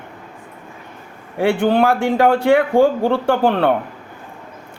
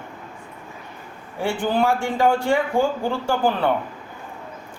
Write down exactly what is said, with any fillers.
এই জুম্মার দিনটা হচ্ছে খুব গুরুত্বপূর্ণ।